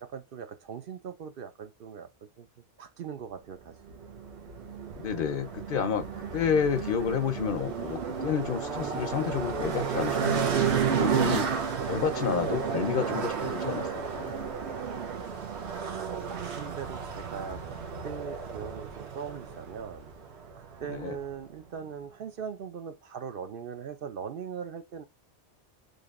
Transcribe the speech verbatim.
약간 좀 약간 정신적으로도 약간 좀 약간 좀 좀 바뀌는 것 같아요 다시. 네네. 그때 아마 그때 기억을 해 보시면 어 어 그때는 좀 스트레스를 상대적으로 덜 받지 않으셨나. 지금은 덜 받진 않아도 관리가 좀 더 잘 되지 않으세요? 말씀대로 제가 그때 기억을 좀 떠올리자면 네. 그때는 일단은 한 시간 정도는 바로 러닝을 해서 러닝을 할 땐